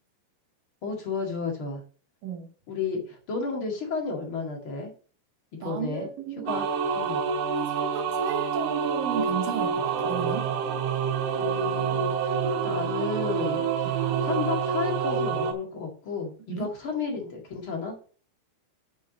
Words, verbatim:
어, 좋아, 좋아, 좋아. 어, 우리, 너는 근데 시간이 얼마나 돼? 나는 이번에 휴가? 응. 한 삼 박 사 일 정도는 괜찮을 것 같아. 너는? 나는 삼 박 사 일까지는 어려울 것 같고, 이 박 삼 일인데 괜찮아?